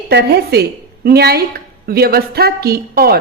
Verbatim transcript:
तरह से न्यायिक व्यवस्था की ओर